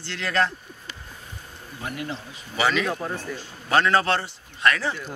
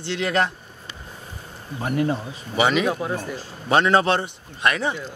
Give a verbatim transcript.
जिरिएका भन्ने नहोस् भन्ने भन्नु नपरोस् हैन